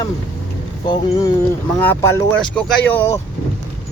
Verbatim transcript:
Kung mga followers ko kayo,